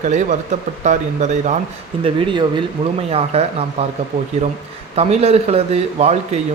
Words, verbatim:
வருத்தப்பட்டார் என்பதை தான் இந்த வீடியோவில் முழுமையாக நாம் பார்க்க போகிறோம். தமிழர்களது வாழ்க்கையும்